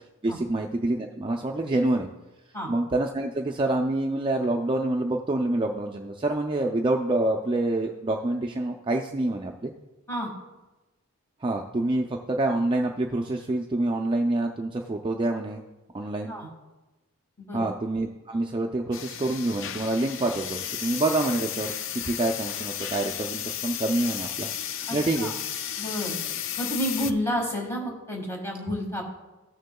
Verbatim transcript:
हां. बेसिक माहिती दिली त्यांनी. मला असं वाटलं जेन्युइन आहे. हां. मग त्यांना सांगितलं, की "सर आम्ही" म्हणलं, "यार लॉकडाऊन आहे." म्हणलं, "बघतो." म्हणलं, "मी लॉकडाऊनच्या." सर म्हणजे "विथआऊट आपले डॉक्युमेंटेशन काहीच नाही म्हणे आपले." हां. हां, तुम्ही फक्त काय ऑनलाईन आपली प्रोसेस होईल. तुम्ही ऑनलाईन या. तुमचा फोटो द्या म्हणे ऑनलाईन. हां. हां, बरोबर. तुम्ही आम्ही सगळं ते प्रोसेस करून घेऊ म्हणे. तुम्हाला लिंक पाठवतो. तुम्ही बघा म्हणे त्याच्यावर किती काय सँक्शन होतं, काय रिप्रेझेंटेशन पण कमी आहे म्हणे आपला. म्हटलं ठीक अच्छा. आहे. बरं. मग तुम्ही भुलला असेल ना मग त्यांच्या त्या भूलथाप?